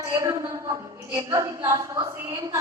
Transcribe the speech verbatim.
table ఉందనుకోండి, ఈ table ఈ క్లాస్ లో సేమ్